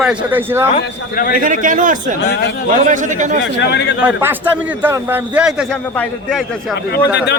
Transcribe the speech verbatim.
এখানে কেন আসছেন? বড় ভাইয়ের সাথে কেন আসছেন? পাঁচটা মিনিট দাঁড়ান ভাই, আমি দিয়ে আইতাছি, আমি বাইরে দিয়ে আইতাছি।